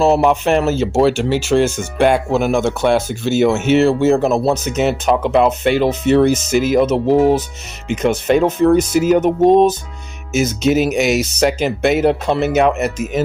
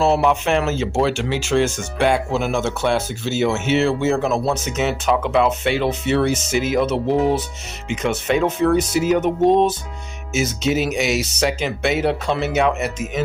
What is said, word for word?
Hello my family, your boy Demetrius is back with another classic video. Here we are going to once again talk about Fatal Fury City of the Wolves, because Fatal Fury City of the Wolves is getting a second beta coming out at the end